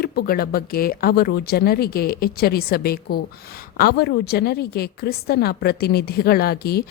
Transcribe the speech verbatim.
ತೀರ್ಪುಗಳ ಬಗ್ಗೆ ಅವರು ಜನರಿಗೆ ಎಚ್ಚರಿಸಬೇಕು. ಅವರು ಜನರಿಗೆ ಕ್ರಿಸ್ತನ ಪ್ರತಿನಿಧಿಗಳಾಗಿ